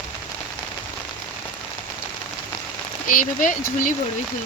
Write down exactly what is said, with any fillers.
এইভাবে ঝুলি পড়বে ঝুলি